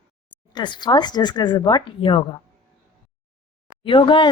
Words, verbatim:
Let us first discuss about yoga. Yoga